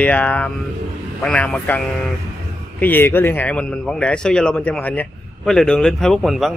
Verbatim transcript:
Thì à, bạn nào mà cần cái gì có liên hệ mình mình vẫn để số Zalo bên trên màn hình nha, với lại đường link Facebook mình vẫn